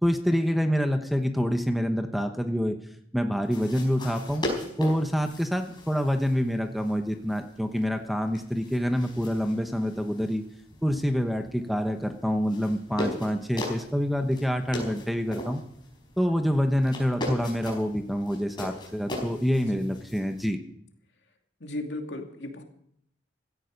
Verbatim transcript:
तो इस तरीके का ही मेरा लक्ष्य है कि थोड़ी-सी मेरे अंदर ताकत भी होए, मैं भारी वज़न भी उठा पाऊँ और साथ के साथ थोड़ा वज़न भी मेरा कम हो जितना, क्योंकि मेरा काम इस तरीके का ना, मैं पूरा लंबे समय तक उधर ही कुर्सी पे बैठ के कार्य करता हूँ, मतलब पाँच पाँच, छह छह, कभी-कभार देखिए आठ आठ घंटे भी करता हूँ। तो वो जो वज़न है थोड़ा थोड़ा मेरा वो भी कम हो जाए साथ के साथ, तो यही मेरे लक्ष्य हैं। जी। जी, बिल्कुल। ये ब